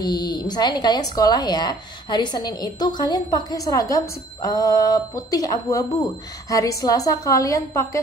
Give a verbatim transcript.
Misalnya nih kalian sekolah ya, hari Senin itu kalian pakai seragam uh, putih abu-abu, hari Selasa kalian pakai